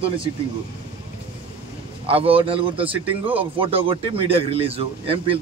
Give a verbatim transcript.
sitting ఆ నలుగురితో sitting ఒక ఫోటో కొట్టి మీడియాకి రిలీజు ఎంపీ